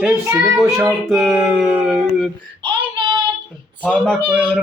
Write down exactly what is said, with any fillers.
Hepsini boşalttık. Evet. Parmak boyaları